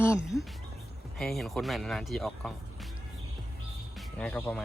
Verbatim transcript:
เห็นให้เห็นคนหน่อยนานๆทีออกกล้องงั้นก็ประมาณ